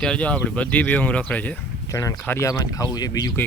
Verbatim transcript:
અત્યારે જો આપણી બધી ભેહું રખડે છે. ચણાને ખારિયામાં જ ખાવું છે, બીજું કંઈ